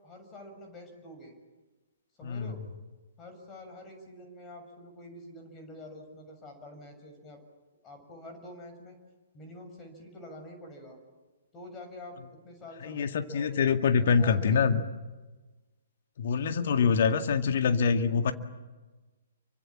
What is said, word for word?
हर साल अपना बेस्ट दोगे, समझ रहे हो। हम्म। हर साल हर एक सीजन में आप सोचो कोई भी सीजन खेल रहे जा रहे हो, उसमें अगर सात आठ मैच है, उसमें आप आपको हर दो मैच में मिनिमम सेंचुरी तो लगाना ही पड़ेगा, तो जाके आप इतने साल भाई ये सर्वाइव सब कर चीजें पाओगे। तेरे ऊपर डिपेंड करती है ना, बोलने से थोड़ी हो जाएगा, सेंचुरी लग जाएगी वो भाई।